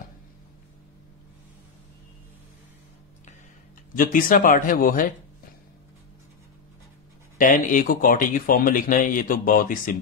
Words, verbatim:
जो तीसरा पार्ट है वो है टेन ए को कॉट ए की फॉर्म में लिखना है। ये तो बहुत ही सिंपल